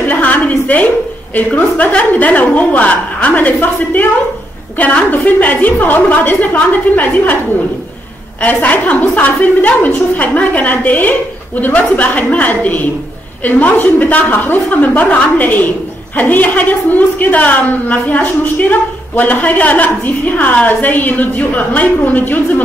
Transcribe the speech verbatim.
شكلها عامل ازاي؟ الكروس باترن ده لو هو عمل الفحص بتاعه وكان عنده فيلم قديم فهقول له بعد اذنك لو عندك فيلم قديم هاتهولي. آه ساعتها نبص على الفيلم ده ونشوف حجمها كان قد ايه ودلوقتي بقى حجمها قد ايه. المارجن بتاعها حروفها من بره عامله ايه؟ هل هي حاجه سموث كده ما فيهاش مشكله ولا حاجه لا دي فيها زي نوديو مايكرو نوديولز